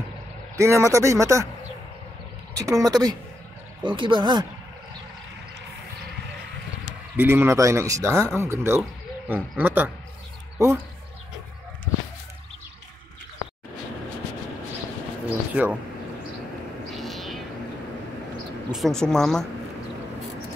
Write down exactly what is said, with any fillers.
Tingnan mata, bay, mata. Check ng mata, bay. Kung okay ba, ha? Bili muna tayo ng isda, ha? Ang ganda, oh. Oh, ang mata. Oh. Ayan siya, oh. Gustong sumama.